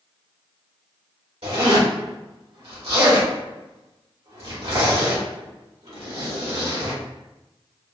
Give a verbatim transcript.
(no speech)